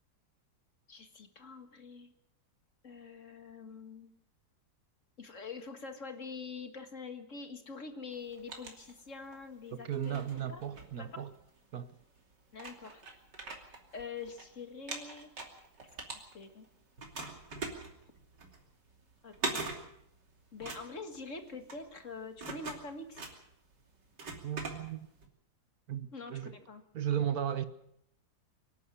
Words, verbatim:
Je sais pas en vrai. Euh, Il faut, il faut que ça soit des personnalités historiques, mais des politiciens, des Donc acteurs. na- n'importe, n'importe. Enfin, N'importe. Euh, je dirais. je dirais- Attends. Ben, en vrai, je dirais peut-être. euh, tu connais Malcolm X? Non, tu je, connais pas. je demande à Marie.